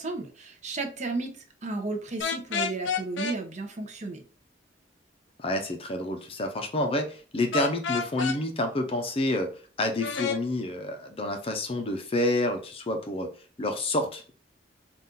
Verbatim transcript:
ensemble, chaque termite a un rôle précis pour aider la colonie à bien fonctionner. Ouais, c'est très drôle tout ça. Franchement, en vrai, les termites me font limite un peu penser euh, à des fourmis euh, dans la façon de faire, que ce soit pour euh, leur sorte